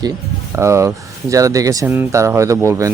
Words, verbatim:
কি যারা দেখেছেন তারা হয়তো বলবেন